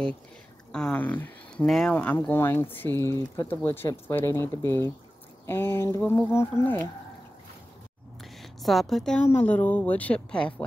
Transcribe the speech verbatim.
Um, now I'm going to put the wood chips where they need to be, and we'll move on from there. So I put down my little wood chip pathway.